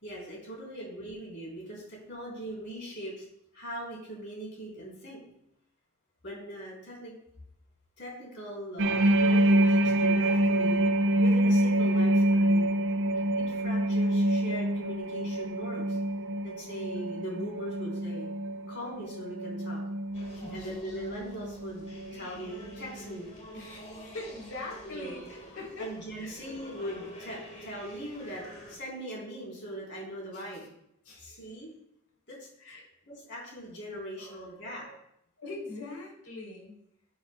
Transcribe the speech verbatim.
Yes, I totally agree with you because technology reshapes how we communicate and think. When uh, technic- technical uh, technology peaks dramatically within a single lifetime, it fractures shared communication norms. Let's say the boomers would say, "Call me so we can talk," and then the millennials would tell you, "Text me," Exactly. and Gen Z would te- tell you that, "Send me a meme so that I know the vibe." See, that's that's actually generational gap. Exactly.